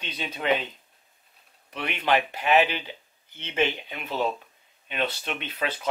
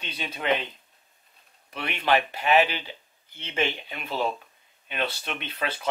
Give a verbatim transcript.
these into a, I believe, my padded eBay envelope, and it'll still be first class.